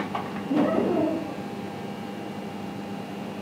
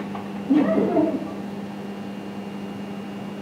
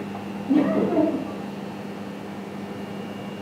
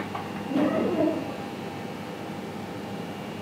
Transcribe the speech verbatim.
(no speech)